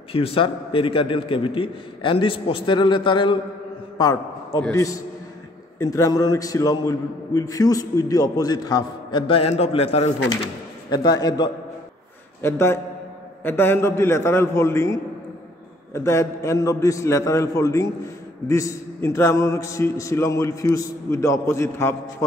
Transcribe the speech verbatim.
future pericardial cavity, and this posterolateral part of yes. this intraembryonic coelom will, will fuse with the opposite half at the end of lateral folding. At the, at the, at the, at the end of the lateral folding, at the end of this lateral folding, this intraembryonic coelom will fuse with the opposite half.